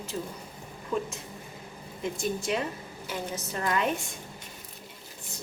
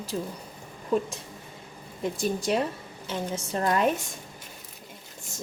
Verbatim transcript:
to put the ginger and the slice